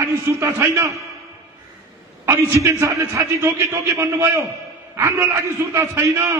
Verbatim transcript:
लागि सुर्ता छैन। अघि सिदेन साहबले छाती ठोकी ठोकी भन्नुभयो हाम्रो लागि सुर्ता छैन।